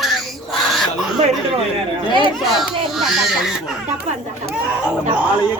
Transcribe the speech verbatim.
ஆளையே